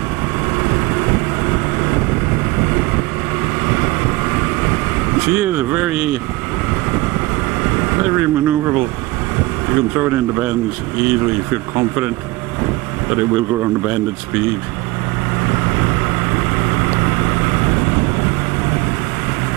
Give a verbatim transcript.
She is very, very maneuverable. You can throw it in the bends easily. You feel confident that it will go around the bend at speed.